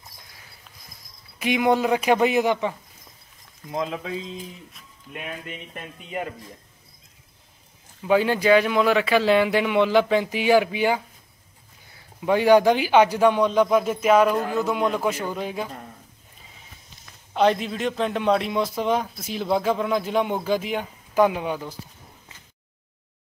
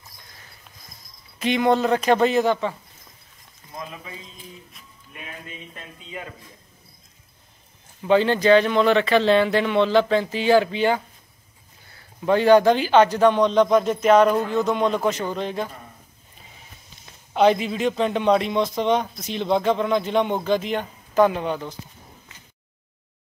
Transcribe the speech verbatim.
की मुल रखा बई एदा आपां? मुल बई लैन देन पैंती हज़ार रुपया। बाई ने जायज़ मुल रखा, लैन देन मुल आ पैंती हज़ार रुपया। बाई दसदा भी अज दा मुल आ, पर जो तैयार होगी उदों मुल कुछ होर होएगा। अज दी वीडियो पिंड माड़ी मुस्तफा तहसील बाघा पुराना जिला मोगा दी आ। धन्नवाद दोस्तों।